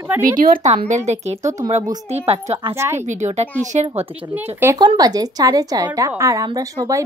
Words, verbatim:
ভিডিওর থাম্বনেল দেখে তো তোমরা বুঝতেই পারছো আজকে ভিডিওটা কিসের হতে চলেছে। এখন বাজে সাড়ে চারটা আর আমরা সবাই